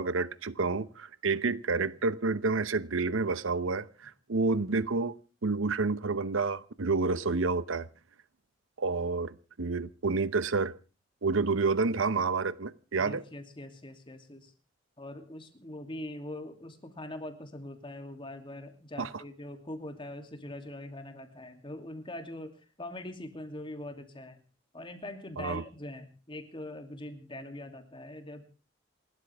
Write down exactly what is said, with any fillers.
रट चुका हूँ। एक-एक कैरेक्टर तो एकदम ऐसे दिल में बसा हुआ है। वो देखो कुलभूषण खरबंदा जो वो रसोइया होता है और फिर पुनीत सर, वो जो दुर्योधन था महाभारत में, याद यस है? Yes yes yes yes yes. और उस वो भी वो उसको खाना बहुत पसंद होता है, वो बार बार जाके जो कुक होता है उससे चुरा चुरा के खाना खाता है, तो उनका जो कॉमेडी सीक्वेंस वो भी बहुत अच्छा है। और इनफैक्ट जो हाँ, डायलॉग्स हैं, एक अ, मुझे डायलॉग याद आता है जब